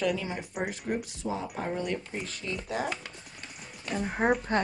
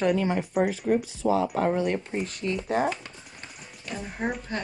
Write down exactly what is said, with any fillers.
starting my first group swap. I really appreciate that. And her pack